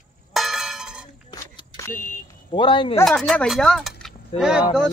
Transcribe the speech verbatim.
और आएंगे रख ले भैया।